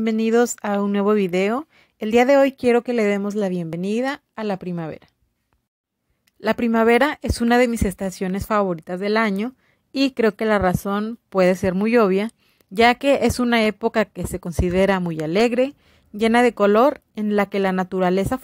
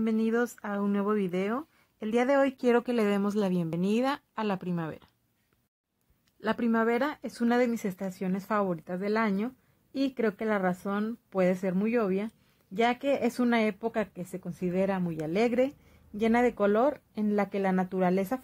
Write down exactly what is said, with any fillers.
Bienvenidos a un nuevo video. El día de hoy quiero que le demos la bienvenida a la primavera. La primavera es una de mis estaciones favoritas del año y creo que la razón puede ser muy obvia, ya que es una época que se considera muy alegre, llena de color, en la que la naturaleza